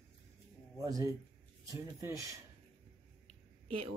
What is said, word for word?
Was it tuna fish? It was.